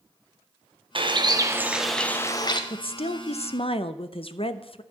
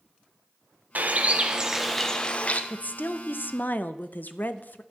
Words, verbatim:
But still he smiled with his red thread.